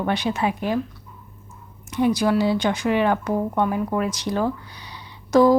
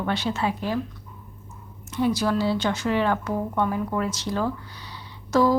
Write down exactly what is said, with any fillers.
প্রবাসে থাকে। একজন যশোরের আপু কমেন্ট করেছিল। তো